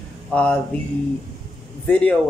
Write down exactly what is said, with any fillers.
Uh, the video